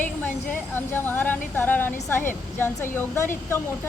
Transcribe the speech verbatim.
एक म्हणजे आमच्या महाराणी ताराराणी साहेब ज्यांचं योगदान इतकं मोठं